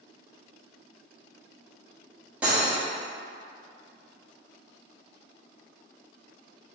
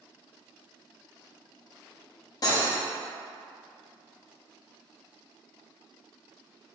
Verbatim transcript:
(no speech)